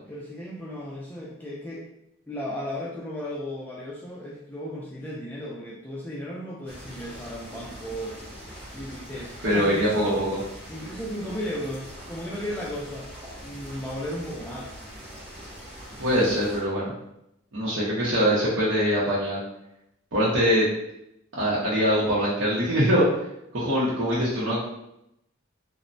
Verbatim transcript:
Pero sí que hay un problema con eso, es que, es que la- a la hora de tú robar algo valioso es luego conseguir el dinero, porque tú ese dinero no lo puedes ingresar a un banco y dices, Pero iría poco a poco. incluso cinco mil euros, como que no quiere la cosa, mm, va a valer un poco más. Puede ser, pero bueno. No sé, creo que se, se puede apañar. Probablemente ha- haría algo para blanquear el dinero. Cojo, el- como dices tú, ¿no?